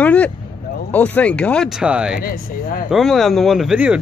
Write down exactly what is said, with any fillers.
Doing it? No. Oh, thank God, Ty. I didn't say that. Normally I'm the one to video